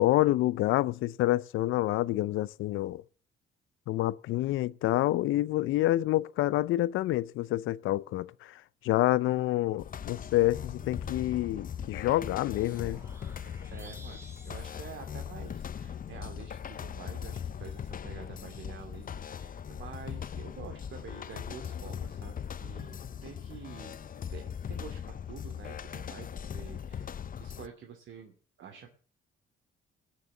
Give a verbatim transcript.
escolhe o lugar, você seleciona lá, digamos assim, no, no mapinha e tal, e, vo- e a Smoke cai lá diretamente, se você acertar o canto. Já no, no C S você tem que, que jogar mesmo, né? É, mano, eu acho que é até mais realista e tudo mais, né? Parece essa pegada mais de realista. Mas eu gosto também das duas formas, sabe? E meio que tem, tem gosto pra tudo, né? Mas você escolhe o que você acha